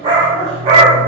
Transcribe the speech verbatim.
(no speech)